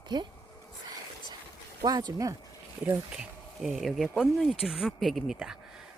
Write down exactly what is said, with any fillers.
이렇게 살짝 꽈주면 이렇게 예, 여기에 꽃눈이 주르륵 배깁니다.